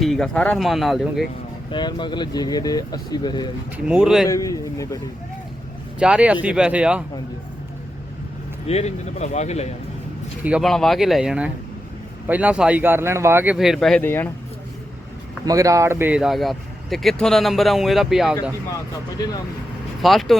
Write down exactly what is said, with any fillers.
ਠੀਕ ਆ, ਸਾਰਾ ਸਮਾਨ ਨਾਲ ਦਿਓਗੇ। ਟਾਇਰ ਮਗਰ ਜੀਵੇ ਦੇ अस्सी ਪੈਸੇ ਆ ਜੀ, ਮੂਰਲੇ ਵੀ ਇੰਨੇ ਪੈਸੇ, ਚਾਰੇ अस्सी ਪੈਸੇ ਆ। ਹਾਂਜੀ ਗੇਅਰ ਇੰਜਨ ਭਲਾ ਵਾਹ ਕੇ ਲੈ ਜਾਣਾ। ਠੀਕ ਆ, ਬਣਾ ਵਾਹ ਕੇ ਲੈ ਜਾਣਾ, ਪਹਿਲਾਂ ਸਾਈ ਕਰ ਲੈਣ ਵਾਹ ਕੇ ਫੇਰ ਪੈਸੇ ਦੇ ਜਾਣ। ਮਗਰਾੜ ਬੇਦ ਆ ਗਿਆ। ਤੇ ਕਿੱਥੋਂ ਦਾ ਨੰਬਰ ਆਊ ਇਹਦਾ? ਪੰਜਾਬ ਦਾ ਫਸਟ